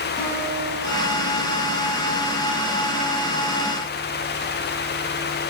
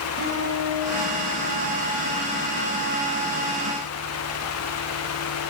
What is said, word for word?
(no speech)